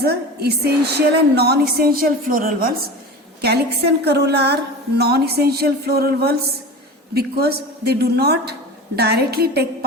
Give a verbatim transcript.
essential and non-essential floral whorls. Calyx and corolla are non-essential floral whorls because they do not directly take